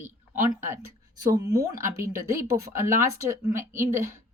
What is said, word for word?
on earth. So moon அப்படின்றது இப்போ last இந்த